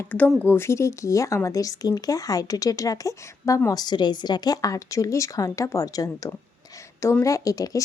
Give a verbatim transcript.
একদম গভীরে গিয়ে আমাদের স্কিনকে হাইড্রেটেড রাখে বা ময়শ্চারাইজ রাখে আটচল্লিশ ঘন্টা পর্যন্ত। তোমরা এটাকে